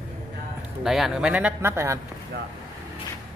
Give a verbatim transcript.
Đây anh, mấy nách nách này anh. Dạ.